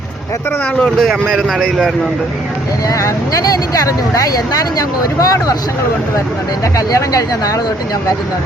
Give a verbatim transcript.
എത്ര നാളുകൊണ്ട് അമ്മയുടെ നടയിൽ വരുന്നുണ്ട്? അങ്ങനെ എനിക്ക് അറിഞ്ഞുകൂടാ, എന്നാലും ഞാൻ ഒരുപാട് വർഷങ്ങൾ കൊണ്ട് വരുന്നുണ്ട്. എൻ്റെ കല്യാണം കഴിഞ്ഞ നാൾ തൊട്ട് ഞാൻ വരുന്നുണ്ട്.